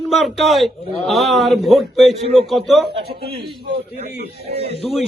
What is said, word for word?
মার্কায় আর ভোট পেয়েছিল কত দুই